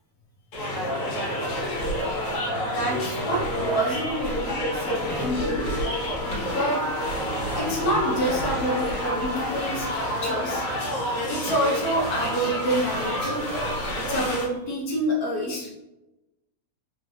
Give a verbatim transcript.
It's not just about obedience choice. It's also about the knowledge. It's about teaching a history